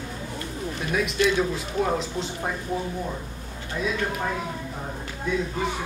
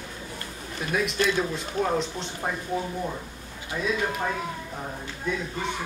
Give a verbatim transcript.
The next day there was four. I was supposed to fight four more. I ended up fighting uh, David Goose.